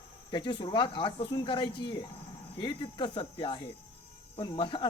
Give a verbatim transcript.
त्याची सुरुवात आजपासून करायची आहे हे तितकं सत्य आहे. पण मला